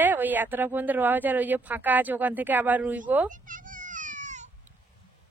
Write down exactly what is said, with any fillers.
ওই এতটা পর্যন্ত রোয়া হয়েছে, আর ওই যে ফাঁকা আছে ওখান থেকে আবার রুইবো।